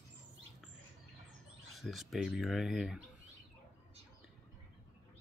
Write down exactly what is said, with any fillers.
This baby right here.